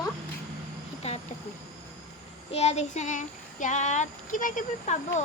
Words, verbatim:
Itatakot. Kaya, dahil sa, kaya, kiba-kiba pa bo.